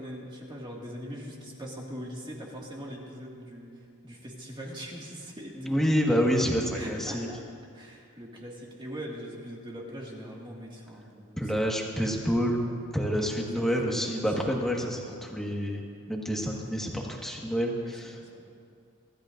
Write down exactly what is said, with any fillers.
je sais pas, genre des animés juste qui se passent un peu au lycée, t'as forcément l'épisode du, du festival du lycée. Oui, bah oui, celui-là c'est un classique. Le classique. Et ouais, les épisodes de la plage, généralement, mec, c'est un... Plage, baseball, t'as la suite Noël aussi. Bah après, Noël, ça c'est dans tous les... Même dessins animés, c'est partout de suite Noël.